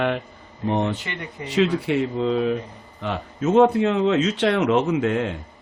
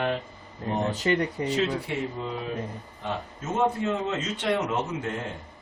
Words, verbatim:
뭐 쉐이드 케이블, 쉐이드 케이블. 네. 아, 요거 같은 경우가 U자형 러그인데